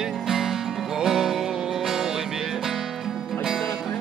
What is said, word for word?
(no speech)